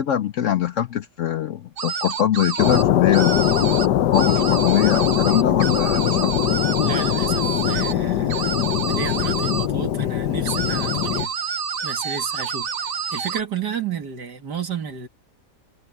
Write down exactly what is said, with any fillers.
كده قبل كده، يعني دخلت في في كورسات زي كده، في اللي هي الوظائف الرقمية أو الكلام ده، ولا لسه؟ لا للأسف آه، بداية دلوقتي الموضوع، فأنا نفسي إن أنا أدخل يعني، بس لسه هشوف. الفكرة كلها إن ال- معظم